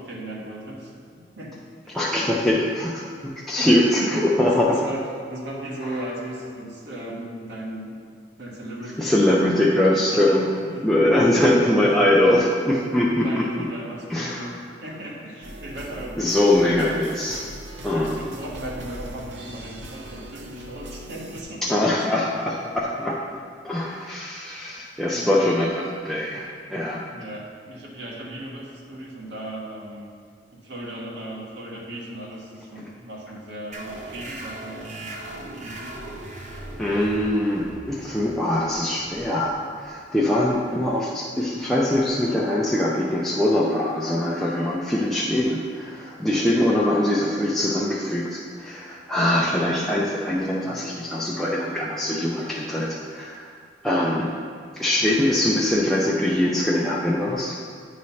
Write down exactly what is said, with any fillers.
Okay, nein, Matrix. Okay, cute. Das, das, war, das war wie so, als wüsstest du, dass ähm, dein, dein Celebrity... Celebrity Crush, stimmt. Mein Idol. So mega fix. Oh. Ja, Spotro mit Bay. Ja. Ja, ich habe ja, ich hab University Studies und da ähm, Florida, äh, Florida Beach und alles ist schon was sehr mm, oh, das ist schwer. Wir waren immer oft, ich, ich weiß nicht, ob es nicht ein einziger Lieblingsurlaub war, sondern einfach, wir waren viel in Schweden. Und die Schwedenurlaube haben sich so für mich zusammengefügt. Ah, vielleicht ein, ein Event, was ich mich noch super erinnern kann aus der junger Kindheit. Ähm, Schweden ist so ein bisschen, ich weiß nicht, ob du je in Skandinavien warst.